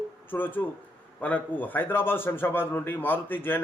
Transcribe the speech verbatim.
చూడొచ్చు మనకు హైదరాబాద్, శంషాబాద్ నుండి మారుతి జైన్